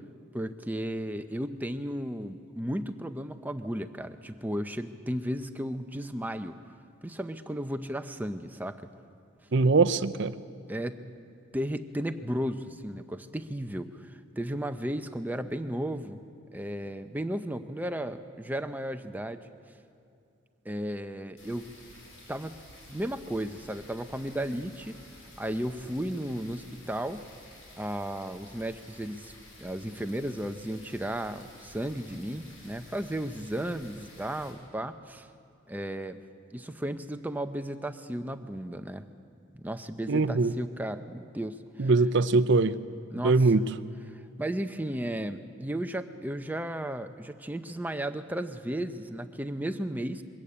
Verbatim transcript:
Porque eu tenho muito problema com agulha, cara. Tipo, eu chego, tem vezes que eu desmaio, principalmente quando eu vou tirar sangue, saca? Nossa, cara. É ter- tenebroso, assim, um negócio terrível. Teve uma vez, quando eu era bem novo, é, bem novo não, quando eu era, já era maior de idade, é, eu tava, mesma coisa, sabe? Eu tava com amidalite, aí eu fui no, no hospital, ah, os médicos, eles, as enfermeiras, elas iam tirar sangue de mim, né? Fazer os exames e tal, pá. É, isso foi antes de eu tomar o Bezetacil na bunda, né? Nossa, e Bezetacil, Uhum. cara, meu Deus. Bezetacil dói. Dói Nossa. muito. Mas enfim, é, e eu já, eu já, já tinha desmaiado outras vezes naquele mesmo mês